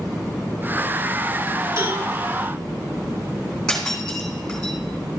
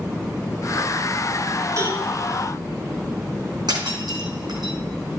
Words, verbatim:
(no speech)